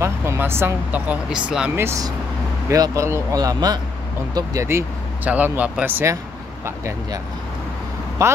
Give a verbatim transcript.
memasang tokoh Islamis, bila perlu ulama untuk jadi calon wapresnya Pak Ganjar.